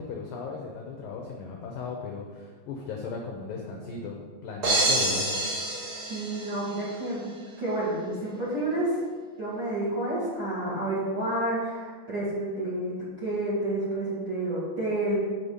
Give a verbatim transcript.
súper usado recetando el trabajo, se me ha pasado, pero uff, ya es hora como un descansito, planeando. No, mira que, que bueno, en mis tiempos libres yo me dedico es a averiguar precios de tiquetes, precios de hotel,